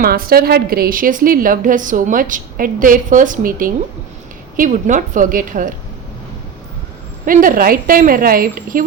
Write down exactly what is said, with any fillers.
master had graciously loved her so much at their first meeting, he would not forget her. When the right time arrived, he